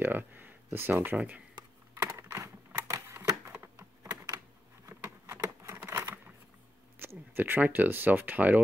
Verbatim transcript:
uh, the soundtrack. The track to the self-titled